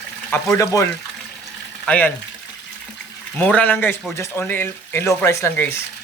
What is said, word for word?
affordable. Ayan. Mura lang guys po. Just only in, in low price lang guys.